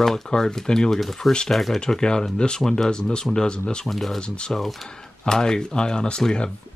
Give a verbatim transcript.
relic card, but then you look at the first stack I took out, and this one does, and this one does, and this one does, and so I, I honestly have